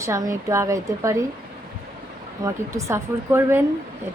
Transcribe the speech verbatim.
আমি একটু আগাইতে পারি, আমাকে একটু সাপোর্ট করবেন।